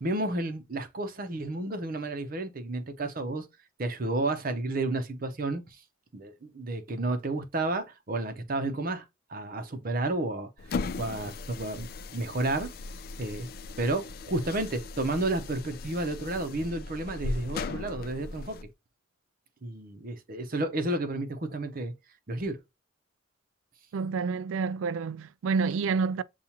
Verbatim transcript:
vemos el- las cosas y el mundo de una manera diferente. En este caso, a vos te ayudó a salir de una situación de, de que no te gustaba o en la que estabas en coma, a, a superar o a, o a- o a mejorar, eh, pero justamente tomando la perspectiva de otro lado, viendo el problema desde otro lado, desde otro enfoque. Y este, eso, es lo, eso es lo que permiten justamente los libros. Totalmente de acuerdo. Bueno, y anotar